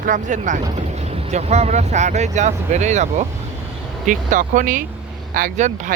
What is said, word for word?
দেখলাম যে নাই, যখন আমরা স্যার হয়ে জাস্ট বেরোয় যাব ঠিক তখনই একজন ভাই